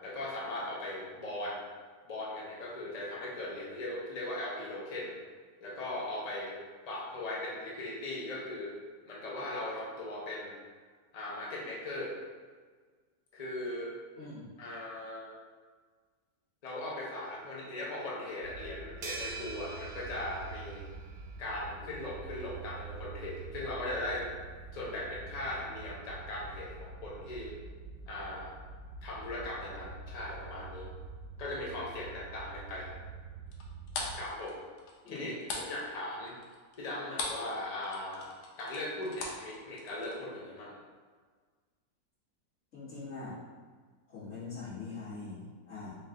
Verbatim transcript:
แล้วก็สามารถเอาไปบอนบอนกันเนี่ยก็คือจะทำให้เกิดเหรียญที่เรียกที่เรียกว่า แอล พี token แล้วก็เอาไปฝากเอาไว้เป็น liquidity ก็คือเหมือนกับว่าเราทำตัวเป็นอ่า market maker คืออ่าเราเอาไปฝากวันนี้พอคนเทรดเหรียญเหรียญในปูมันก็จะมีการขึ้นลงขึ้นลงตามจำนวนคนเทรดซึ่งเราก็จะได้ส่วนแบ่งเป็นค่าธรรมเนียมจากการเทรดของคนที่อ่าทำธุรกรรมในนั้นใช่ประมาณนี้ก็จะมีความเสี่ยงต่างๆไปครับผมทีนี้ผมอยากถามพี่ดำหน่อยว่าการเลือกหุ้นเนี่ยมีมีการเลือกหุ้นอย่างไรบ้างจริงๆอ่ะผมเป็นสายวิไฮอ่า